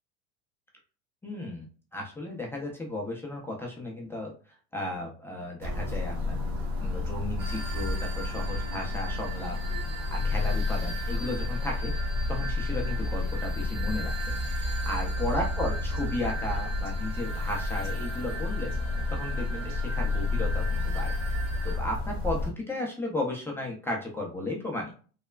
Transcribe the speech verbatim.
হুম, আসলে দেখা যাচ্ছে গবেষণার কথা শুনে কিন্তু আ আ দেখা যায় আপনার উম রঙিন চিত্র, তারপর সহজ ভাষা, সংলাপ আর খেলার উপাদান এগুলো যখন থাকে, তখন শিশুরা কিন্তু গল্পটা বেশি মনে রাখে। আর পড়ার পর ছবি আঁকা বা নিজের ভাষায় এগুলো বললে, তখন দেখবেন যে শেখার গভীরতাও কিন্তু বাড়ে। তো আপনার পদ্ধতিটাই আসলে গবেষণায় কার্যকর বলেই প্রমাণিত।